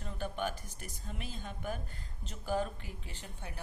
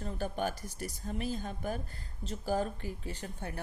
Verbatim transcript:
Of the path is this. हमें यहाँ पर जो कर्व की इक्वेशन फाइंड आउट